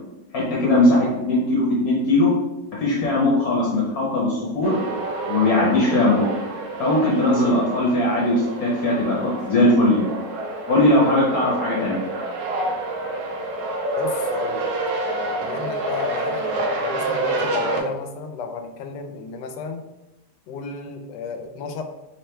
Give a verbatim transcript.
حته كده مساحه اتنين كيلو في اتنين كيلو، مفيش فيها موج خالص، متحوطه بالصخور وما بيعديش فيها موج، فممكن تنزل الاطفال فيها عادي والستات فيها تبقى زي الفل. قول لي لو حابب تعرف حاجه تانيه. بص بما انك بقى يعني مثلا دلوقتي شغاله، مثلا لو هنتكلم ان مثلا قول آه، اتناشر